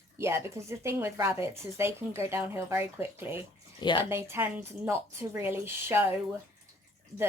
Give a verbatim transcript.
Yeah, because the thing with rabbits is they can go downhill very quickly. Yeah. And they tend not to really show the